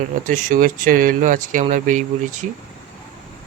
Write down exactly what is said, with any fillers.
রাতের শুভেচ্ছা রইল। আজকে আমরা বেরিয়ে পড়েছি